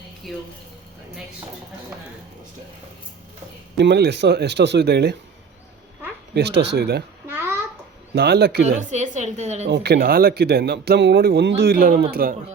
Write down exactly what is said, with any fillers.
ನಿಮ್ಮನೇಲಿ ಎಷ್ಟು ಎಷ್ಟು ಹಸು ಇದೆ ಹೇಳಿ? ಎಷ್ಟು ಹಸು ಇದೆ? ನಾಲ್ಕಿದೆ. ಓಕೆ, ನಾಲ್ಕಿದೆ. ನಮ್ಗೆ ನೋಡಿ ಒಂದು ಇಲ್ಲ ನಮ್ಮ ಹತ್ರ.